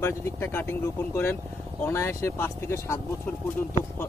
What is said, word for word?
এবার যদি একটা কাটিং রোপণ করেন অনায়াসে পাঁচ থেকে সাত বছর পর্যন্ত